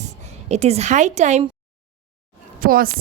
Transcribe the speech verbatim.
It is high time for